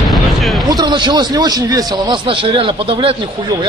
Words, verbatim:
Утро началось не очень весело, нас начали реально подавлять нихуёво.